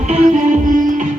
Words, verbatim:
(no speech)